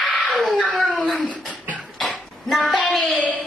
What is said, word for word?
Nang Penny!